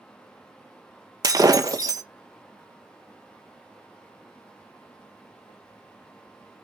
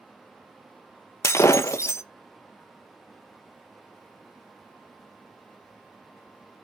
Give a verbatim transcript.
(no speech)